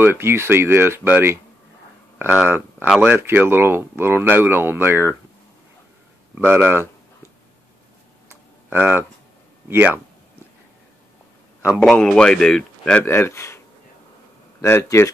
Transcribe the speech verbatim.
If you see this, buddy, uh, I left you a little little note on there. But uh, uh, yeah, I'm blown away, dude. That that's that's just